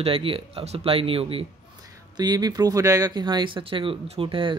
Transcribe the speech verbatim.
हो जाएगी, सप्लाई नहीं होगी। तो ये भी प्रूफ हो जाएगा कि हाँ ये सच है झूठ है,